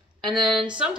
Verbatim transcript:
And then sometimes